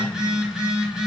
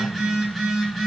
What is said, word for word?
(no speech)